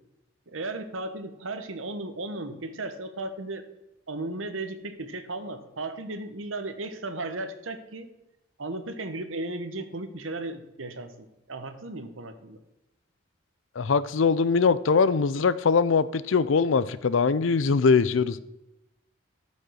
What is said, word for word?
Eğer bir tatil her şeyini onunla onunla geçerse o tatilde anılmaya değecek pek de bir şey kalmaz. Tatil dediğin illa bir ekstra harcaya çıkacak ki anlatırken gülüp eğlenebileceğin komik bir şeyler yaşansın. Ya haksız mıyım bu konu hakkında? Haksız olduğum bir nokta var. Mızrak falan muhabbeti yok oğlum Afrika'da. Hangi yüzyılda yaşıyoruz?